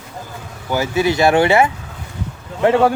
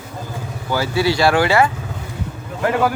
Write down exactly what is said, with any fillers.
পঁয়ত্রিশ আর ওইটা